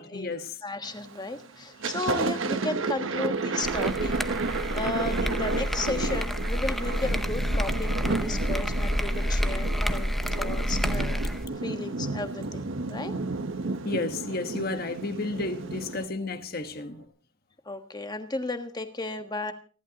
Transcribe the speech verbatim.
Yes. passion, right? So yeah, we can conclude this topic, and in the next session we will make a good topic to discuss, and we will share our thoughts and feelings, everything, right? Yes, yes, you are right. We will di- discuss in next session. Okay, until then, take care. Bye.